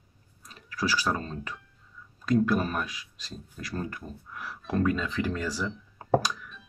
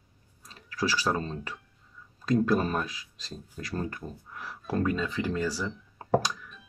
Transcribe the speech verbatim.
As pessoas gostaram muito. Um bocadinho pela mais, sim, mas muito bom. Combina a firmeza